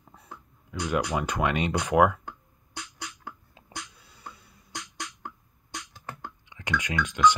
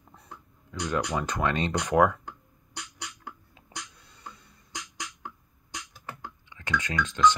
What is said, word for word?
It was at one twenty before. I can change the